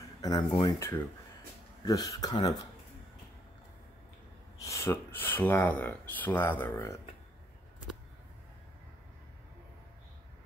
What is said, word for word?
And I'm going to just kind of slather, slather it.